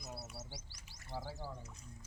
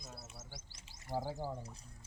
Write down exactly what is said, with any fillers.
వరద వరద కావాలి.